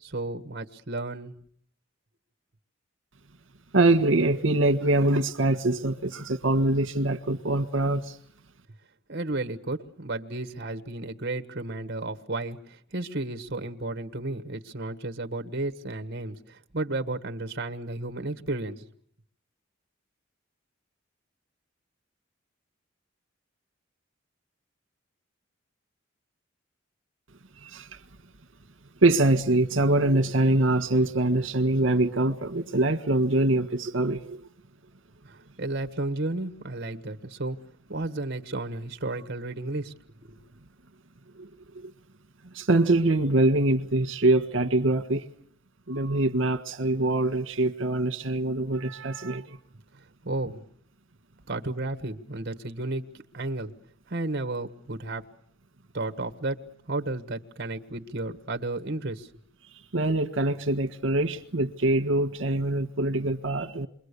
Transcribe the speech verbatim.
so much learn. I agree. I feel like we have only scratched the surface. It's a conversation that could go on for hours. It really could, but this has been a great reminder of why history is so important to me. It's not just about dates and names, but about understanding the human experience. Precisely. It's about understanding ourselves by understanding where we come from. It's a lifelong journey of discovery. A lifelong journey? I like that. So, what's the next on your historical reading list? I was considering delving into the history of cartography. The way maps have evolved and shaped our understanding of the world is fascinating. Oh, cartography, and that's a unique angle. I never would have thought of that. How does that connect with your other interests? Well, it connects with exploration, with trade routes, and even with political power.